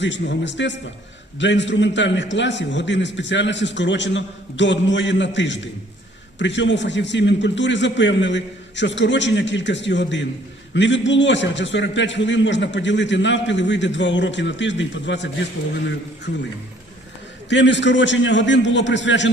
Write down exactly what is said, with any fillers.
музичного мистецтва для інструментальних класів години спеціальності скорочено до одної на тиждень. При цьому фахівці Мінкультури запевнили, що скорочення кількості годин не відбулося, адже сорок п'ять хвилин можна поділити навпіл і вийде два уроки на тиждень по двадцять дві з половиною хвилини. Темі скорочення годин було присвячено